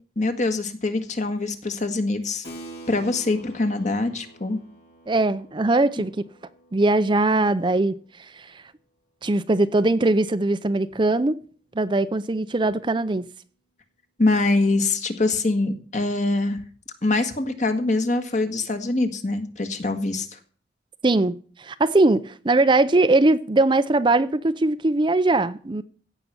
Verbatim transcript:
Meu Deus, você teve que tirar um visto para os Estados Unidos para você ir para o Canadá, tipo. É, aham, eu tive que viajar, daí tive que fazer toda a entrevista do visto americano, pra daí conseguir tirar do canadense. Mas, tipo assim, é, o mais complicado mesmo foi o dos Estados Unidos, né? Para tirar o visto. Sim. Assim, na verdade, ele deu mais trabalho porque eu tive que viajar.